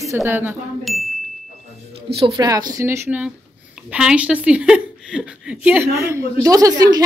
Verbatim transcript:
صدا سفره هفت سینشونه، پنج تا سینه، دو تا سین